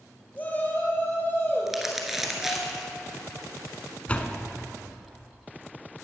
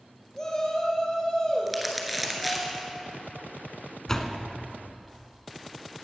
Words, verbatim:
(no speech)